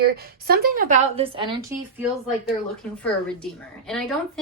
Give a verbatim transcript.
Something about this energy feels like they're looking for a redeemer, and I don't think